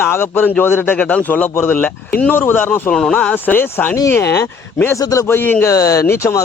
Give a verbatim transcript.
ஆகப்பெரும் ஜோதிடத்தை கேட்டாலும் சொல்ல போறது இல்லை. இன்னொரு உதாரணம் சொல்லணும்னா சனியை மேசத்துல போய் இங்க நீச்சமாக